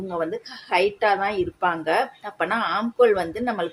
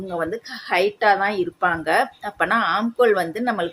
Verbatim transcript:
இவங்க வந்து ஹைட்டாக தான் இருப்பாங்க. அப்போனா ஆம்கோல் வந்து நம்மளுக்கு